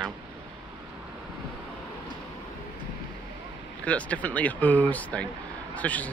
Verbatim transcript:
Because that's definitely a hose thing. Especially